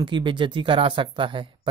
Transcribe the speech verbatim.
की बेइज्जती करा सकता है।